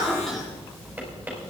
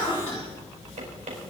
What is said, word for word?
(no speech)